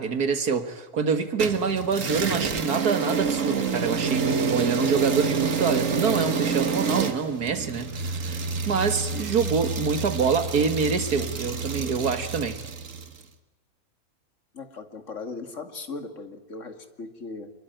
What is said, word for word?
Ele mereceu. Quando eu vi que o Benzema ganhou o Bola de Ouro, eu não achei nada, nada absurdo, cara. Eu achei muito bom. Ele era um jogador de muito talento. Não é um Cristiano Ronaldo, não um Messi, né? Mas jogou muita bola e mereceu. Eu também, eu acho também. Aquela temporada dele foi absurda, pô. Ele meteu o hat-trick